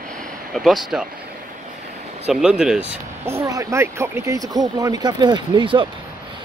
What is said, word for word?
a bus stop. Some Londoners. All right, mate, Cockney geezer, call blimey, Kavanagh, knees up.